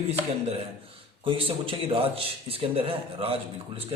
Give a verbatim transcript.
इसके अंदर है। कोई इससे पूछे कि राज इसके अंदर है, राज बिल्कुल इसके